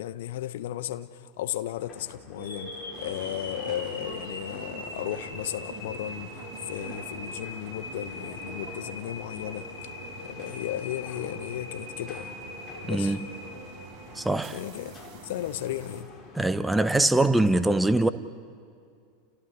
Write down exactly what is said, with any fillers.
يعني هدفي اللي انا مثلا اوصل لعدد تاسكات معين، آه، آه، يعني آه، اروح مثلا اتمرن في في الجيم لمده لمده زمنيه معينه. هي هي هي يعني هي كانت كده يعني. بس امم. صح. هي كانت سهله وسريعه يعني. ايوه، انا بحس برضو ان تنظيم الوقت